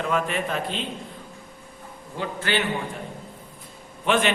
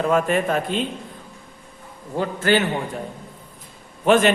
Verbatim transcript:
करवाते हैं ताकि वो ट्रेन हो जाए। वह